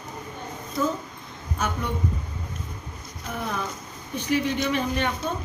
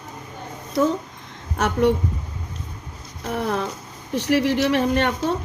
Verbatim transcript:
तो आप लोग पिछले वीडियो में हमने आपको